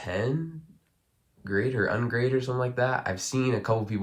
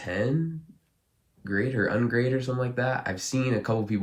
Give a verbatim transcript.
ten grade or ungrade or something like that. I've seen a couple people